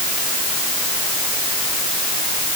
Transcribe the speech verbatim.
(no speech)